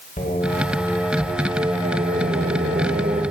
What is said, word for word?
(no speech)